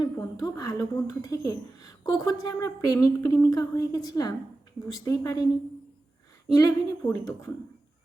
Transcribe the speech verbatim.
বন্ধু ভালো বন্ধু থেকে কখন যে আমরা প্রেমিক প্রেমিকা হয়ে গেছিলাম বুঝতেই পারিনি। ইলেভেনে পড়ি তখন।